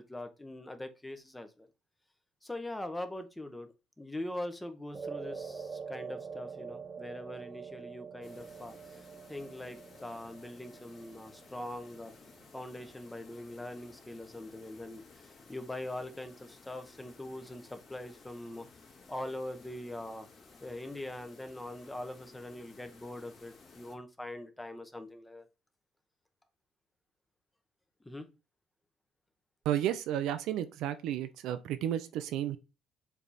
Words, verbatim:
lot in other cases as well. So yeah, what about you, dude? Do you also go through this kind of stuff? You know, wherever initially you kind of uh, think like uh, building some uh, strong uh, foundation by doing learning skill or something, and then you buy all kinds of stuffs and tools and supplies from all over the uh, uh, India, and then on all of a sudden you'll get bored of it. You won't find time or something like that. Mm-hmm. Uh, yes, uh, Yasin, exactly. It's uh, pretty much the same.